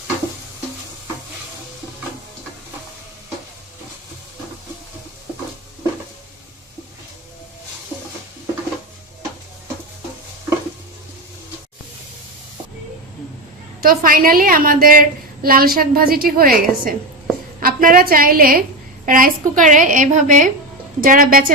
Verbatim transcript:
তো ফাইনালি আমাদের লাল শাক ভাজিটি হয়ে গেছে। আপনারা চাইলে রাইস কুকারে এভাবে যারা